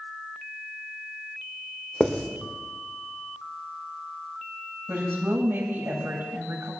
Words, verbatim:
but his will made the effort and recovered.